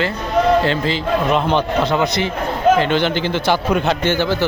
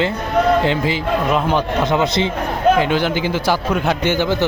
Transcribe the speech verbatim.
MV রহমত, পাশাপাশি এই নৌযানটি কিন্তু চাঁদপুর ঘাট দিয়ে যাবে। তো